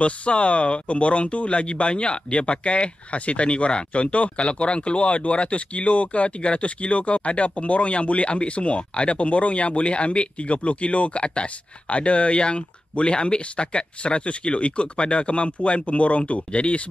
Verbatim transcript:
besar pemborong tu, lagi banyak dia pakai hasil tani korang. Contoh, kalau korang keluar dua ratus kilo ke tiga ratus kilo ke, ada pemborong yang boleh ambil semua. Ada pemborong yang boleh ambil tiga puluh kilo ke atas. Ada yang boleh ambil setakat seratus kilo, ikut kepada kemampuan pemborong tu. Jadi